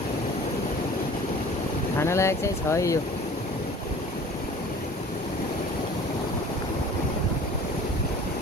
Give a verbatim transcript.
खानलायक चाहिँ छ है यो।